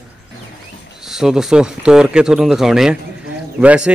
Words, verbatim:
सो दोस्तों तोड़ के थोड़ा दिखाने हैं। वैसे